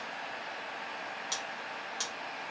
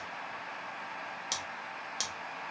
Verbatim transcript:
(no speech)